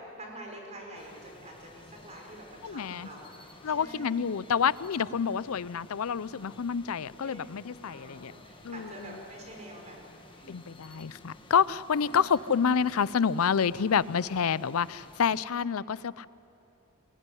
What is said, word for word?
นางลายเล็กลายใหญ่จะมีอาจจะมีสักลายที่แบบแหมเราก็คิดงั้นอยู่แต่ว่ามีแต่คนบอกว่าสวยอยู่นะแต่ว่าเรารู้สึกไม่ค่อยมั่นใจอ่ะก็เลยแบบไม่ได้ใส่อะไรอย่างเงี้ยอาจจะแบบไม่ใช่แนวแบบเป็นไปได้ค่ะก็วันนี้ก็ขอบคุณมากเลยนะคะสนุกมากเลยที่แบบมาแชร์แบบว่าแฟชั่นแล้วก็เสื้อผ้า